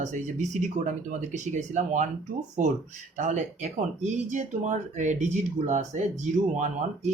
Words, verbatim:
আছে এই যে বিসিডি কোড আমি তোমাদেরকে শিখাইছিলাম ওয়ান টু ফোর। তাহলে এখন এই যে তোমার ডিজিটগুলো আছে জিরো ওয়ান ওয়ান